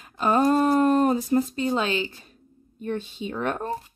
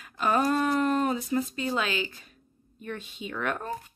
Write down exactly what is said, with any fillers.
Oh, this must be like your hero?